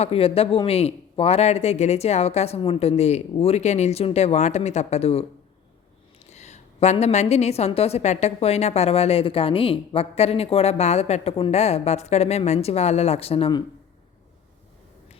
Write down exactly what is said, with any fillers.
మాకు యుద్ధ భూమి, పోరాడితే గెలిచే అవకాశం ఉంటుంది, ఊరికే నిల్చుంటే ఓటమి తప్పదు. వంద మందిని సంతోష పెట్టకపోయినా పర్వాలేదు, కానీ ఒక్కరిని కూడా బాధ పెట్టకుండా బ్రతకడమే మంచి వాళ్ళ లక్షణం.